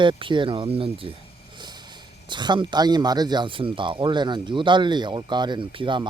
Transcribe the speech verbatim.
피해는 없는지. 참 땅이 마르지 않습니다. 올해는 유달리 올가을에는 비가 많이